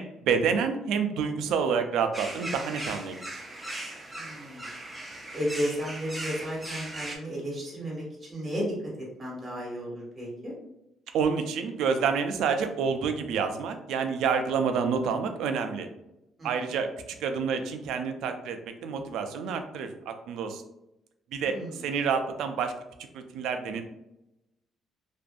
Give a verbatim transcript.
bedenen hem duygusal olarak rahatlattığını daha net anlayabilirim. Hımm. Eee, gözlemlerimi yaparken kendimi eleştirmemek için neye dikkat etmem daha iyi olur peki? Onun için gözlemlerini sadece olduğu gibi yazmak, yani yargılamadan not almak önemli. Hı hı. Ayrıca küçük adımlar için kendini takdir etmek de motivasyonunu arttırır. Aklında olsun. Bir de Hımm. seni rahatlatan başka küçük rutinler dene